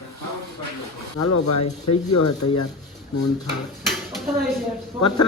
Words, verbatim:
હાલો ભાઈ, થઈ ગયો હે તૈયાર મોહનથાળ. પથરાય